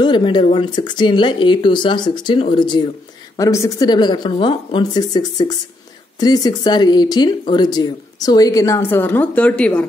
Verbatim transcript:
remainder one sixteen la eight twos are sixteen ஒரு zero மறுபடி sixth டேபிள்ல cut பண்ணுவோம் one six six six three six are eighteen ஒரு zero so y க்கு என்ன answer வரணும் thirty வரணும்